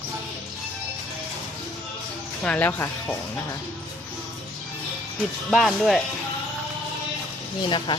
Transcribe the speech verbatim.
มาแล้วค่ะของนะคะปิดบ้านด้วยนี่นะคะ